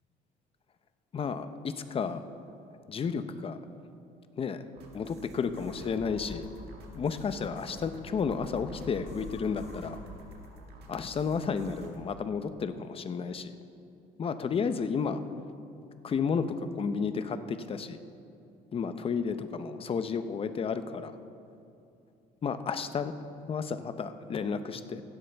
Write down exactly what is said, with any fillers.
まあ、いつか重力がね、戻ってくるかもしれないし、もしかしたら明日、今日の朝起きて浮いてるんだったら、明日の朝になるとまた戻ってるかもしれないし、まあとりあえず今、食い物とかコンビニで買ってきたし、今トイレとかも掃除を終えてあるから、まあ明日の朝また連絡して